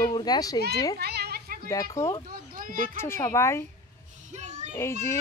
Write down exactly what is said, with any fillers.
গোবর গ্যাস। এই যে দেখো, দেখছো সবাই, এই যে